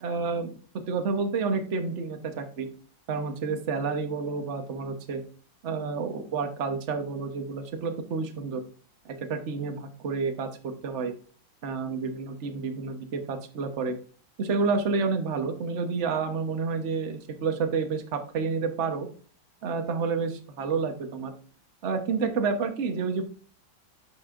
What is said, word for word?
আহ, সত্যি কথা বলতে অনেক টেম্পটিং একটা চাকরি। কারণ হচ্ছে যে স্যালারি বলো বা তোমার হচ্ছে ওয়ার্ক কালচার বলো, যেগুলো সেগুলো তো খুবই সুন্দর। এক একটা টিমে ভাগ করে কাজ করতে হয়। আহ, বিভিন্ন টিম বিভিন্ন দিকে কাজগুলো করে। তো সেগুলো আসলে অনেক ভালো। তুমি যদি আহ, আমার মনে হয় যে সেগুলোর সাথে বেশ খাপ খাইয়ে নিতে পারো, আহ, তাহলে বেশ ভালো লাগবে তোমার। আহ, কিন্তু একটা ব্যাপার কি, যে ওই যে